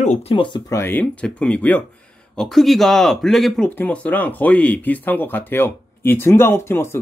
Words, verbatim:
옵티머스 프라임 제품이고요. 어, 크기가 블랙 애플 옵티머스랑 거의 비슷한 것 같아요. 이 증강 옵티머스가